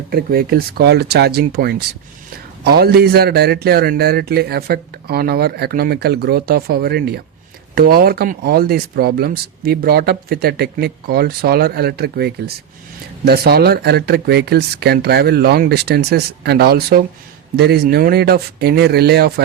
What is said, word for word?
electric vehicles called charging points. All these are directly or indirectly affect on our economical growth of our India. To overcome all these problems, we brought up with a technique called solar electric vehicles. The solar electric vehicles can travel long distances, and also there is no need of any relay of